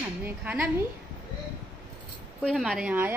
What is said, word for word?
हमने खाना भी, कोई हमारे यहाँ आया